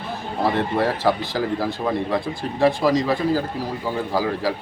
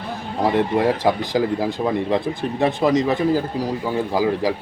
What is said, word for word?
আমাদের দু হাজার ছাব্বিশ সালে বিধানসভা নির্বাচন, সেই বিধানসভা নির্বাচনে যাতে তৃণমূল কংগ্রেস ভালো রেজাল্ট